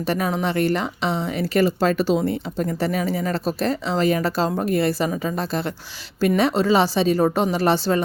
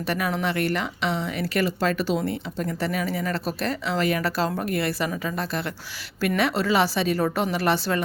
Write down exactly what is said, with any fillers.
തന്നെയാണെന്ന് അറിയില്ല, എനിക്ക് എളുപ്പമായിട്ട് തോന്നി. അപ്പോൾ ഇങ്ങനെ തന്നെയാണ് ഞാൻ ഇടയ്ക്കൊക്കെ വയ്യാണ്ടൊക്കെ ആകുമ്പോൾ ഗീ റൈസാണ് കേട്ടോ ഉണ്ടാക്കാറ്. പിന്നെ ഒരു ഗ്ലാസ് അരിയിലോട്ട് ഒന്നര ഗ്ലാസ് വെള്ളം